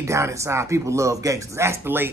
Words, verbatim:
Down inside, people love gangsters. Ask the lady.